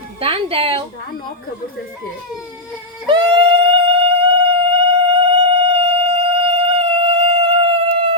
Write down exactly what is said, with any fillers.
দান দাও দান অক্ষর বসেছে